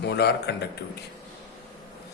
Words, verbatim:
molar conductivity.